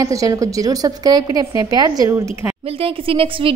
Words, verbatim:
तो चैनल को जरूर सब्सक्राइब करें, अपने प्यार जरूर दिखाएं। मिलते हैं किसी नेक्स्ट वीडियो